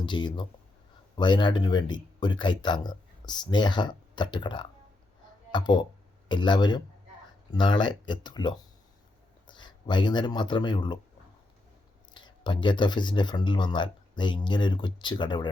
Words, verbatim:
ചെയ്യുന്നു. വയനാടിന് വേണ്ടി ഒരു കൈത്താങ്ങ്, സ്നേഹ തട്ടുകട. അപ്പോൾ എല്ലാവരും നാളെ എത്തുമല്ലോ. വൈകുന്നേരം മാത്രമേ ഉള്ളൂ. പഞ്ചായത്ത് ഓഫീസിൻ്റെ ഫ്രണ്ടിൽ വന്നാൽ ഇങ്ങനെ ഒരു കൊച്ചു കട ഇവിടെ